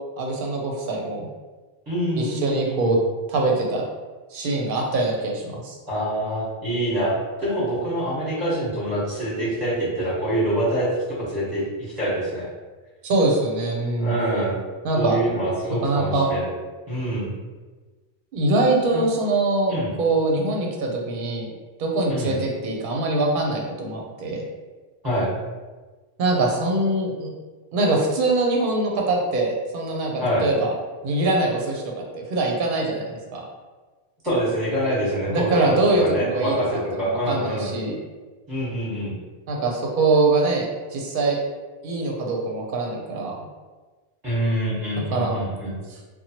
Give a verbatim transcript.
安倍さんのご夫妻も一緒にこう食べてたシーンがあったような気がします。ああ、いいな。でも僕もアメリカ人の友達連れて行きたいって言ったら、こういう炉端焼きとか連れて行きたいですね。そうですよね。うん。なんか、そういうのはすごくなかなか楽しめる。うん。意外とその、うん。こう、日本に来た時に、どこに連れうん。てっていいかあんまりわかんないこともあって、はい。なんかそんなんか普通の日本の方って、そんななんかはい。例えば、握らないお寿司とかって普段行かないじゃないですか。そうですね、行かないですね。だから東京だっどういうとこたらね、おがいいとかっていうの任せとか、うもわかんないんうん。し、うんうんうん。なんかそこがね、実際いいのかどうかもわからないから、うんうんうんだからうんうん。